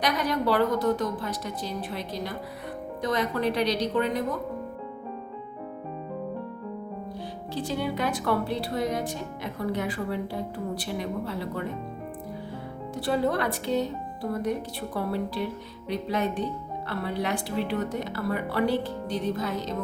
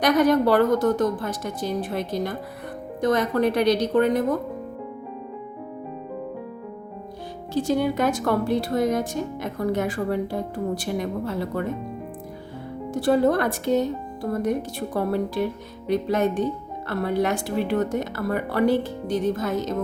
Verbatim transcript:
দেখা যাক বড় হতে হতে অভ্যাসটা চেঞ্জ হয় কি না। তো এখন এটা রেডি করে নেব। কিচেনের কাজ কমপ্লিট হয়ে গেছে, এখন গ্যাস ওভেনটা একটু মুছে নেব ভালো করে। তো চলো আজকে তোমাদের কিছু কমেন্টের রিপ্লাই দিই। আমার লাস্ট ভিডিওতে আমার অনেক দিদি ভাই এবং